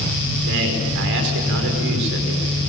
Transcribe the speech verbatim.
Dang, I ask it not of you, said he.